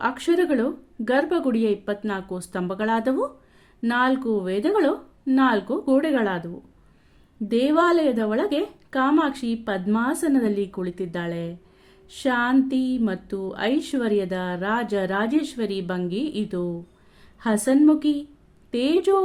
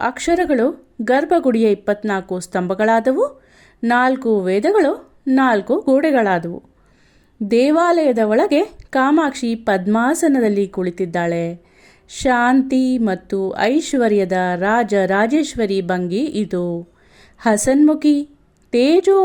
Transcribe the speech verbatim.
ಅಕ್ಷರಗಳು ಗರ್ಭಗುಡಿಯ ಇಪ್ಪತ್ನಾಲ್ಕು ಸ್ತಂಭಗಳಾದವು. ನಾಲ್ಕು ವೇದಗಳು ನಾಲ್ಕು ಗೋಡೆಗಳಾದವು. ದೇವಾಲಯದ ಒಳಗೆ ಕಾಮಾಕ್ಷಿ ಪದ್ಮಾಸನದಲ್ಲಿ ಕುಳಿತಿದ್ದಾಳೆ. ಶಾಂತಿ ಮತ್ತು ಐಶ್ವರ್ಯದ ರಾಜ ರಾಜೇಶ್ವರಿ ಭಂಗಿ ಇದು. ಹಸನ್ಮುಖಿ, ತೇಜೋ